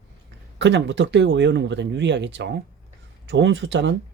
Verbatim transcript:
그냥 무턱대고 외우는 것보다는 유리하겠죠. 좋은 숫자는